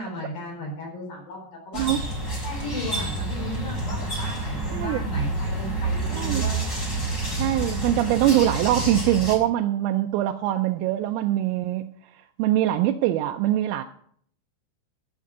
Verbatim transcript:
เหมือนกันเหมือนกันดูสามรอบแล้วเพราะว่าแค่ที่ดูอ่ะมันรู้เรื่องว่าแบบว่าบ้านไหนใครเป็นใครใช่มันจำเป็นต้องดูหลายรอบจริงๆเพราะว่ามันมันตัวละครมันเยอะแล้วมันมีมันมีหลายมิติอ่ะมันมีหลาย